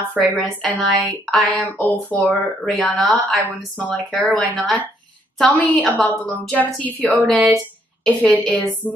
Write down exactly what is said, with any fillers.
fragrance, and I I am all for Rihanna. I want to smell like her. Why not? Tell me about the longevity if you own it, if it is